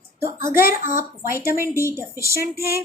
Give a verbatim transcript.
तो अगर आप विटामिन डी डेफिशिएंट हैं